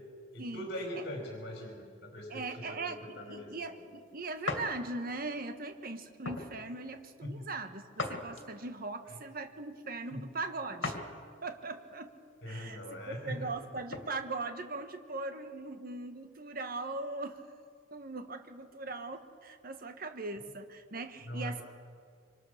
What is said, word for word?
E tudo é irritante, imagina, da É, perspectiva do é, é, e, protagonista. e- e é verdade, né? Eu também penso que o inferno ele é customizado. Se você gosta de rock, você vai para o inferno do pagode. Não, Se você é. gosta de pagode, vão te pôr um, um gutural, um rock gutural na sua cabeça, né? E Não é. assim,